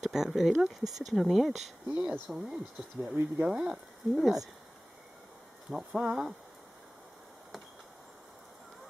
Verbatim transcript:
about really. Look, he's sitting on the edge. Yeah, that's what I mean. He's just about ready to go out. He is. Not far.